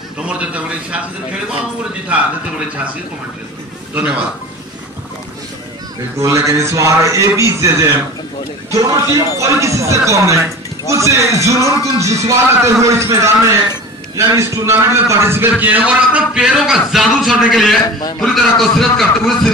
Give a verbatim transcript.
তোমর যেতেବେଳେ ଇଚ୍ଛା ଅଛି ଖେଳିବ ଆମକୁ ଜିତା ଯେତେବେଳେ ଇଚ୍ଛା ଅଛି କମେଣ୍ଟରେ ଧନ୍ୟବାଦ एक गोल लेकिन इस बार एबी से दोनों टीम कोई किसी से कम नहीं कुछ जुनून कुछ जज्बात लेते हुए इस मैदान में या इस टूर्नामेंट में पार्टिसिपेट किए हैं और अपने पैरों का जादू छोड़ने के लिए पूरी तरह कसरत करते हुए